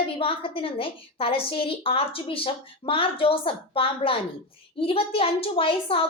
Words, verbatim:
വിവാഹത്തിനെന്ന് Thalassery arch bishop Mar Joseph Pamplany. ഇരുപത്തി അഞ്ചു വയസ്സാകും